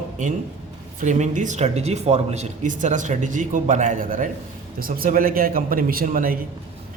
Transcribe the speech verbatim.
इन framing दी strategy formulation, इस तरह strategy को बनाया जाता है, राइट। तो सबसे पहले क्या है, कंपनी मिशन बनाएगी,